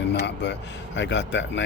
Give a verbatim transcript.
and not, but I got that nice